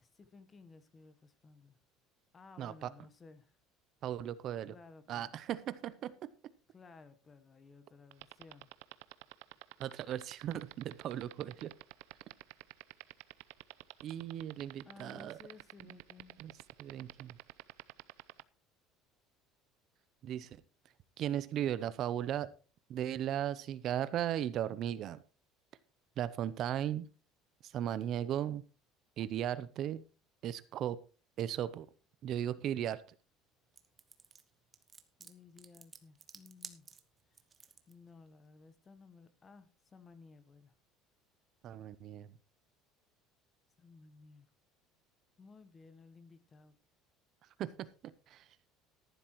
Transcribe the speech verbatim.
Stephen King escribió Fassbender. Ah, No, bueno, no pa- sé. Paulo Coelho. Claro, Ah, claro. Claro, claro, hay otra versión. otra versión de Paulo Coelho. Y el Ah, no, invitado, sí, es Stephen King. Stephen King. Dice, ¿quién escribió la fábula de la cigarra y la hormiga? La Fontaine, Samaniego, Iriarte, Esco- Esopo. Yo digo que Iriarte. Iriarte. Mm, no, la verdad, esta no me lo... Ah, Samaniego era. Samaniego. Samaniego. Muy bien, el invitado.